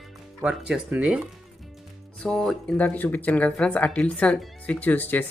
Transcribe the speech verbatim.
Work చేస్తుంది. So ఇందాక చూపించాను కదా ఫ్రెండ్స్, ఆ టిల్ట్ స్విచ్ యూస్ చేసి